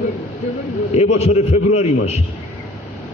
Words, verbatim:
এবছরে ফেব্রুয়ারি মাসে